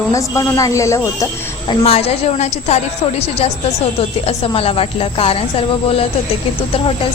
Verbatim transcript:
जेवणच बनवून आणलेलं होतं, पण माझ्या जेवणाची तारीफ थोडीशी जास्तच होत होती असं मला वाटलं, कारण सर्व बोलत होते की तू तर हॉटेल